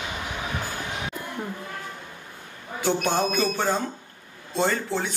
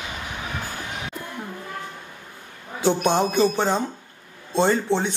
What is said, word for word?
तो पाव के ऊपर हम ऑयल पॉलिश